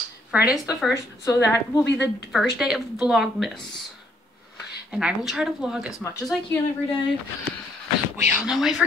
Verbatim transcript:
Friday's the first, so that will be the first day of Vlogmas. And I will try to vlog as much as I can every day. We all know I forget.